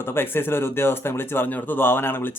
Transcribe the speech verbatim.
അപ്പോൾ എക്സൈസിലെ ഒരു ഉദ്യോഗസ്ഥൻ വിളിച്ച് പറഞ്ഞു കൊടുത്തു, ദ്വാവനാണ് വിളിച്ച്